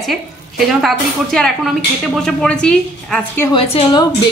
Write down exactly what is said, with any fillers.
সেই জন্য তাড়াতাড়ি করছি। আর এখন আমি খেতে বসে পড়েছি। আজকে হয়েছে হলো